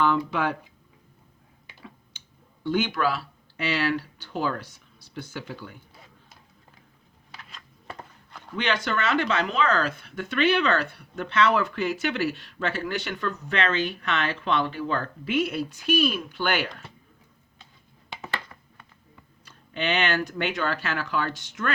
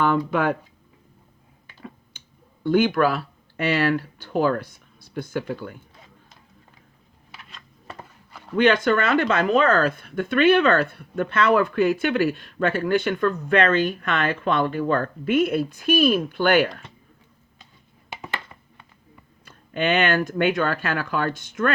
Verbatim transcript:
um, but Libra and Taurus specifically. We are surrounded by more earth, the three of earth, the power of creativity, recognition for very high quality work. Be a team player. And Major Arcana card, strength.